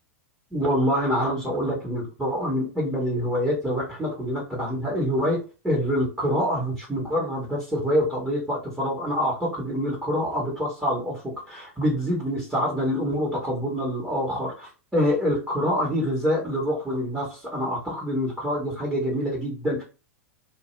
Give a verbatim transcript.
والله انا عاوز اقول لك ان القراءه من اجمل الهوايات لو احنا كلنا اتبعناها. الهوايه القراءه مش مجرد بس هوايه وتقضيه وقت فراغ. انا اعتقد ان القراءه بتوسع الافق، بتزيد من استيعابنا للامور وتقبلنا للاخر. آه القراءه دي غذاء للروح وللنفس. انا اعتقد ان القراءه دي حاجه جميله جدا.